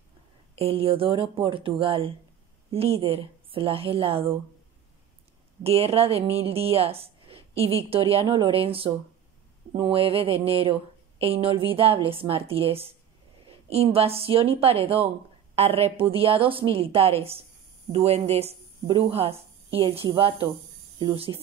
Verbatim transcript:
Heliodoro Portugal, líder flagelado. Guerra de Mil Días y Victoriano Lorenzo, nueve de enero e inolvidables mártires. Invasión y paredón a repudiados militares, duendes, brujas y el chivato Lucifer.